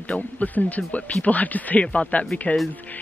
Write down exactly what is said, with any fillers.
Don't listen to what people have to say about that, because